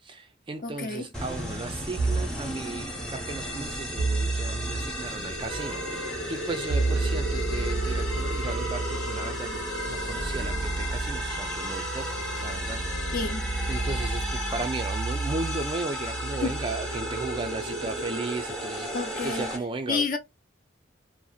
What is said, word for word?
Ok. Entonces a uno lo asignan, a mí apenas comencé yo ya me asignaron al casino. Y pues yo de por sí antes de, de ir, a, ir a los barcos, yo la verdad no, no conocía el ambiente de casinos, o sea, yo muy poco, la verdad. Sí. Entonces esto para mí era un mu- mundo nuevo, yo era como, venga, gente jugando así toda feliz, entonces Ok. decía como, venga, Y